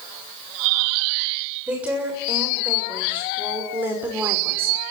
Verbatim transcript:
Victor and Vanquish rolled limp and lifeless.